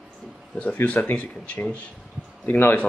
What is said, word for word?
There's a few settings you can change. I think now it's on